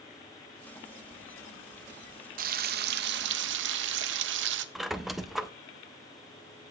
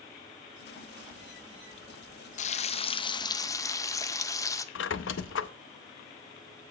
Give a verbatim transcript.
(no speech)